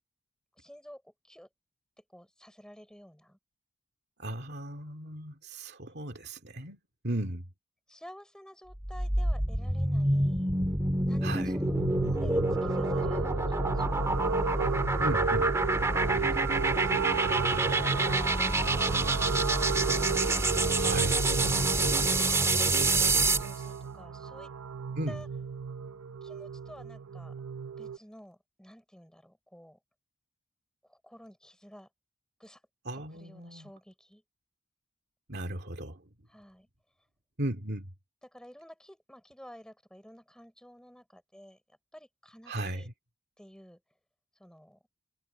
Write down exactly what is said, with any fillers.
心臓をこうキュッてこうさせられるような、ああ、そうですね。うん。幸せな状態では得られない、何かはい。その胸に突き刺さるような感情うんうん。があったりするんですよ。はい。寂しい感じとか、そういったうん。気持ちとはなんか別の、なんて言うんだろう、こう、心に傷がぐさっあとくるような衝あ、撃。なるほど。はい。うんうん。だからいろんなきまあ、喜怒哀楽とかいろんな感情の中で、やっぱり悲しいっはい。ていう、その